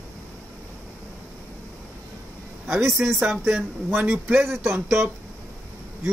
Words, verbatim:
Have you seen something? When you place it on top,